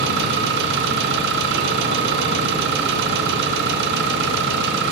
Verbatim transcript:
(no speech)